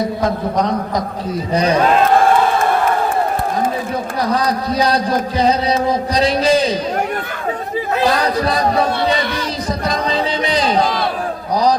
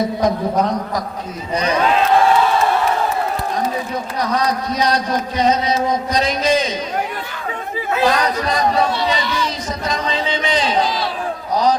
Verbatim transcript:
इसका जुबान पक्की है। हमने जो कहा किया, जो कह रहे वो करेंगे। पांच लाख नौकरियां दी सत्रह महीने में और